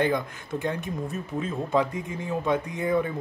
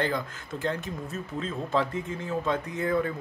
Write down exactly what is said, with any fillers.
तो क्या इनकी मूवी पूरी हो पाती है कि नहीं हो पाती है और